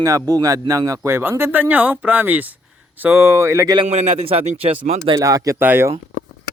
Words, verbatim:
bungad ng kuweba. Ang ganda niya, oh, promise. So ilagay lang muna natin sa ating chest mount dahil aakyat tayo.